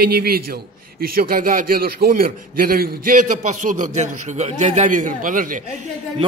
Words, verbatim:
Я не видел. Еще когда дедушка умер, дедушка, где эта посуда, дедушка? Да, дядя Давид, да, говорит, подожди.